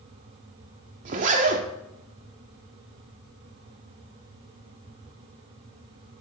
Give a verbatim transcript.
(no speech)